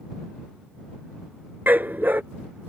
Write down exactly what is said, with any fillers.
(no speech)